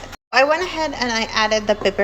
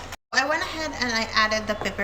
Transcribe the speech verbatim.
I went ahead and I added the pepper